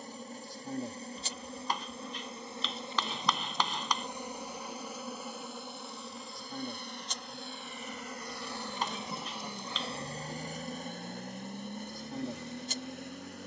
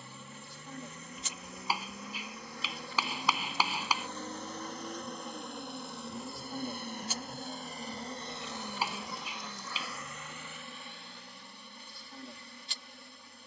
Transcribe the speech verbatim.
Kind of.